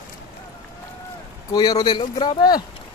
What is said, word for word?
Kuya Rodel, oh grabe!